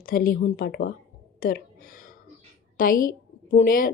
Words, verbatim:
अर्थ लिहून पाठवा. तर ताई, पुण्यात